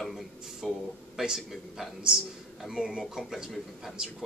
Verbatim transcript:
development for basic movement patterns, and more and more complex movement patterns require